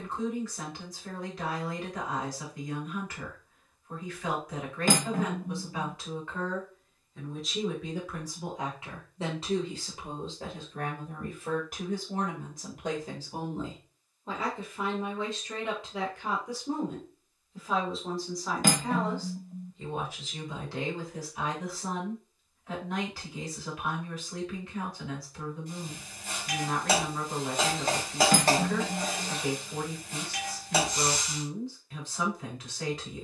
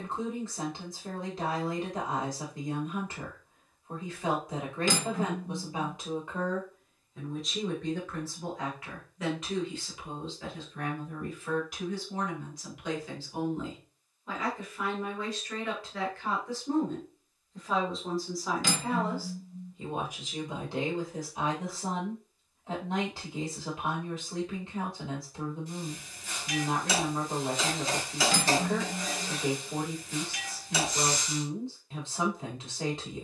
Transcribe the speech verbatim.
concluding sentence fairly dilated the eyes of the young hunter, for he felt that a great event was about to occur in which he would be the principal actor. Then, too, he supposed that his grandmother referred to his ornaments and playthings only. Why, I could find my way straight up to that cot this moment, if I was once inside the palace. He watches you by day with his eye the sun. At night he gazes upon your sleeping countenance through the moon. Do you not remember the legend of the feast maker who gave forty feasts in twelve moons? I have something to say to you.